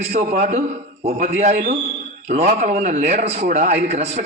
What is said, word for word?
తో పాటు ఉపాధ్యాయులు లోకల్ ఉన్న లీడర్స్ కూడా ఆయనకి రెస్పెక్ట్